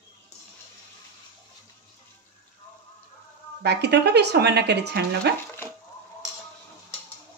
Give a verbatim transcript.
बाकी तक भी समान कर छाणी नबा।